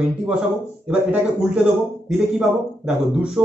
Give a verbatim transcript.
twenty বসাবো, এবার এটাকে উল্টে দেবো, দিলে কি পাবো দেখো দুশো